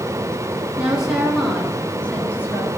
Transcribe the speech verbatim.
No ceremony, said the throat.